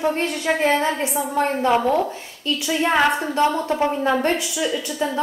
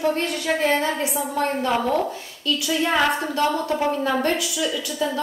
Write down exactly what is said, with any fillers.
powiedzieć, jakie energie są w moim domu i czy ja w tym domu to powinnam być, czy, czy ten dom